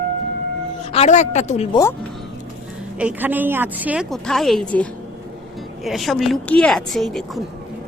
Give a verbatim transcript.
আরো একটা তুলবো, এইখানেই আছে কোথায়, এই যে এরা সব লুকিয়ে আছে, এই দেখুন